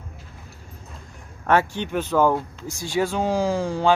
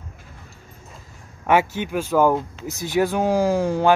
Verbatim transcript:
Aqui, pessoal, esses dias um,